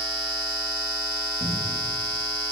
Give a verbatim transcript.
(no speech)